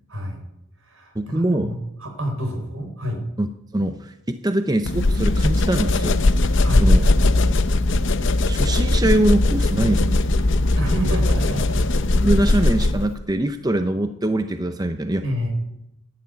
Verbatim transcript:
はい。僕も、はあ、どうぞどうぞ。はい。うん、その、行った時にすごくそれ感じたんですよ。はい。その、初心者用のコースないのかなと。急な斜面しかなくて、リフトで登って降りてくださいみたいな。いや、ええ。